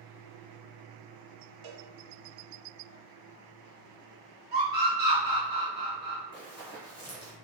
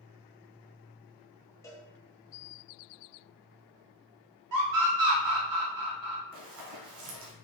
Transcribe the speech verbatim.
(no speech)